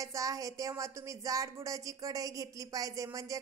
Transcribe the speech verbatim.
आहे तेव्हा तुम्ही जाड बुडाची कढई घेतली पाहिजे, म्हणजे